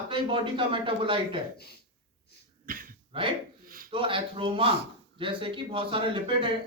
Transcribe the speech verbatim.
कई बॉडी का मेटाबोलाइट है, राइट। तो एथ्रोमा जैसे कि बहुत सारे लिपिड